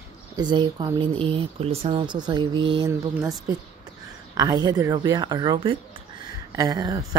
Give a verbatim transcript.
ازيكم عاملين ايه؟ كل سنه وانتم طيبين بمناسبه اعياد الربيع قربت. آه